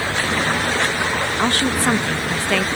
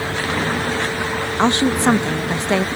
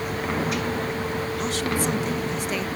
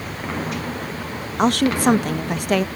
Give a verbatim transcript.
I'll shoot something if I stay